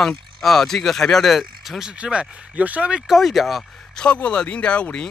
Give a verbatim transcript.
啊，这个海边的城市之外，有稍微高一点啊，超过了零点五零。